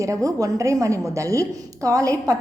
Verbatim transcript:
இரவு ஒன்றரை மணி முதல் காலை பத்து